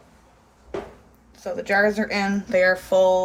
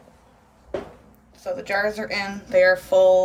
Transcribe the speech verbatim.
So the jars are in, they are full.